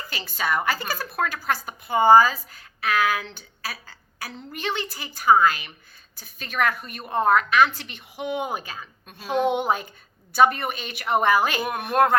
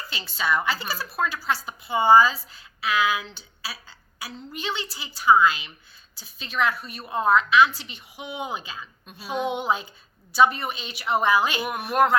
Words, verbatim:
I think so. I think mm-hmm. it's important to press the pause and, and and really take time to figure out who you are and to be whole again. Mm-hmm. Whole, like W H O L E. Or more